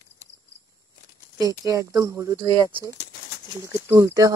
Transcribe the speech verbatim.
পেকে একদম হলুদ হয়ে আছে, এগুলোকে তুলতে হবে।